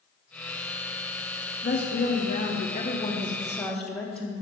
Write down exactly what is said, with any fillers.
That's really, yeah, like everyone gets massaged direct to